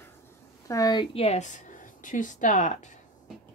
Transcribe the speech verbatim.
So yes, to start,